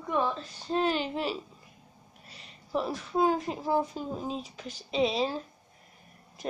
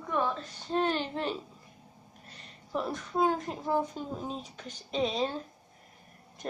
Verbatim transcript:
got so many things, but I'm trying to think of other things I need to put in to